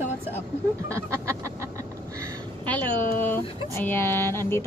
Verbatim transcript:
What's up? Hello! Ayan, andito